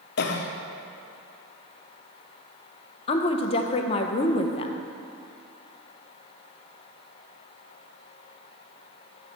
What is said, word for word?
I'm going to decorate my room with them.